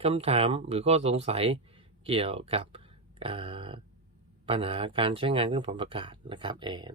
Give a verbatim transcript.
คำถามหรือข้อสงสัยเกี่ยวกับปัญหาการใช้งานเครื่องปรับอากาศนะครับแอร์